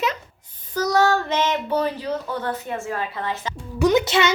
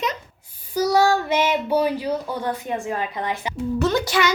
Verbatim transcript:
Sıla ve Boncuk'un odası yazıyor arkadaşlar. Bunu kendi